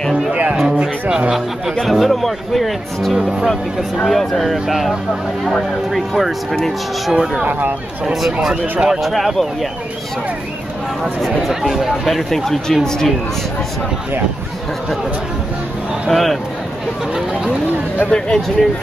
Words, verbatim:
And yeah, it's, uh, we got a little more clearance too in the front because the wheels are about three quarters of an inch shorter. Uh-huh. So a little bit more, so travel. more travel. Yeah. So this ends up being a better thing through June's Dunes. So yeah. uh, other engineering.